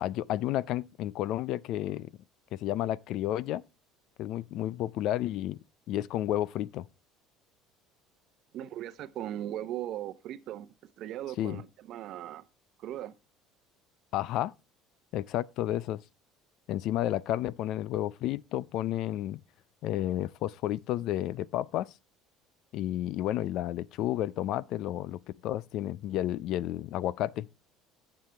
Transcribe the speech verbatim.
Hay, hay una acá en, en Colombia que, que se llama la criolla, que es muy, muy popular y, y es con huevo frito. Una hamburguesa con huevo frito, estrellado con la Sí, llama cruda. ajá, exacto, de esos. Encima de la carne ponen el huevo frito, ponen eh, fosforitos de, de papas y, y bueno, y la lechuga, el tomate, lo, lo que todas tienen, y el, y el aguacate.